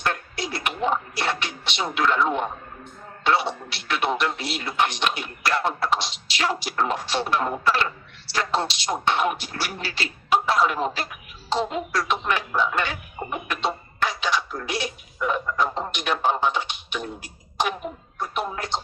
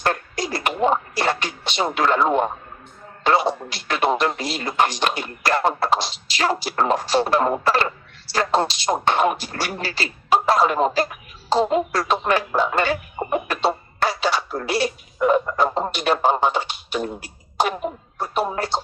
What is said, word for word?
et des droits et l'application de la loi. Alors qu'on dit que dans un pays, le président est le garant de la Constitution, qui est vraiment fondamental, si la Constitution garantit l'immunité parlementaire, comment peut-on mettre la main, comment peut-on interpeller euh, un président parlementaire qui est une immunité? Comment peut-on mettre